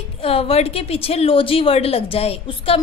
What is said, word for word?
word के पीछे लोजी word लग जाए उसका